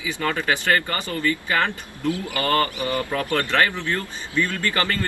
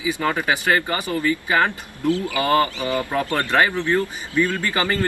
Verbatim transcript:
It's not a test drive car, so we can't do a, a proper drive review. We will be coming with